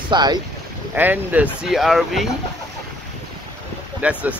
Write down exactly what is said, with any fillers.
side and the C R V. That's the